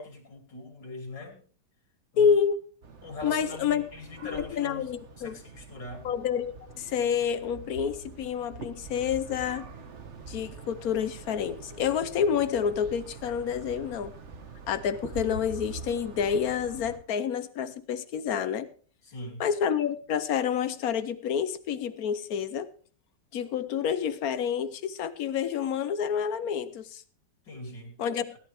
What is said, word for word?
de culturas, né? Sim, um mas, mas que eles literalmente não conseguem se misturar. Poderia ser um príncipe e uma princesa de culturas diferentes. Eu gostei muito, eu não tô criticando o desenho, não. Até porque não existem ideias eternas para se pesquisar, né? Sim. Mas para mim, trouxeram uma história de príncipe e de princesa, de culturas diferentes, só que em vez de humanos eram elementos. Entendi. Onde a